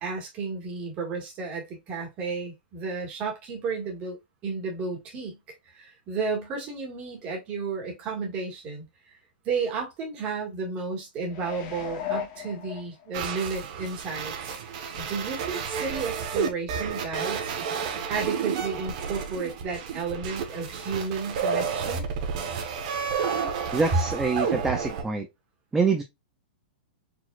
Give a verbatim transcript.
asking the barista at the cafe, the shopkeeper in the bu- in the boutique, the person you meet at your accommodation. They often have the most invaluable, up to the uh, minute insights. Do you think city exploration guides adequately incorporate that element of human connection? That's a fantastic point. Many